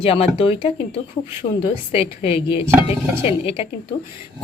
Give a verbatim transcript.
যে আমার দইটা কিন্তু খুব সুন্দর সেট হয়ে গিয়েছে, দেখেছেন? এটা কিন্তু